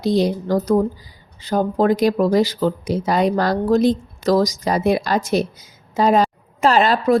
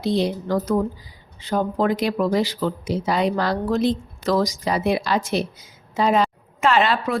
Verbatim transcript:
কাটিয়ে নতুন সম্পর্কে প্রবেশ করতে। তাই মাঙ্গলিক দোষ যাদের আছে তারা তারা